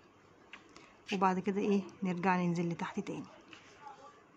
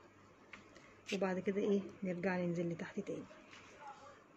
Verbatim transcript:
وبعد كده ايه نرجع ننزل لتحت تاني.